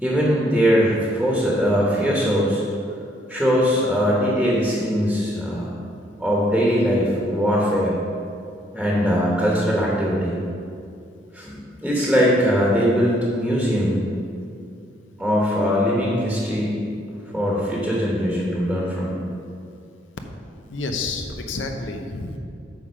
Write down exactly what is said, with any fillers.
Even their fos- uh, fossils shows uh, detailed scenes uh, of daily life, warfare, and uh, cultural activity. It's like uh, they built museum of uh, living history for future generation to learn from. Yes, exactly.